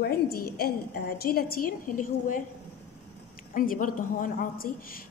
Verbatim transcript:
وعندي الجيلاتين اللي هو عندي برضه هون عاطي